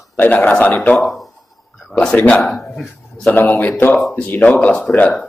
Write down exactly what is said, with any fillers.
Tapi nak ngrasani tok kelas ringan. Seneng wong wedok zina kelas berat.